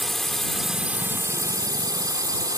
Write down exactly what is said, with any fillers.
(no speech)